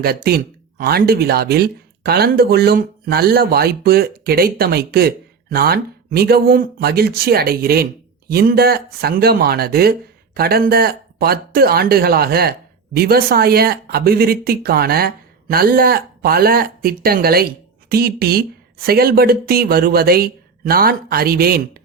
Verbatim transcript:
சங்கத்தின் ஆண்டு விழாவில் கலந்து கொள்ளும் நல்ல வாய்ப்பு கிடைத்தமைக்கு நான் மிகவும் மகிழ்ச்சி அடைகிறேன். இந்த சங்கமானது கடந்த பத்து ஆண்டுகளாக விவசாய அபிவிருத்திக்கான நல்ல பல திட்டங்களை தீட்டி செயல்படுத்தி வருவதை நான் அறிவேன்.